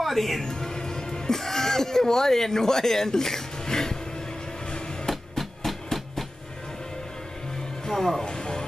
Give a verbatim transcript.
What in? What in? What in? Oh.